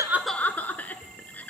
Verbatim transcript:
(no speech)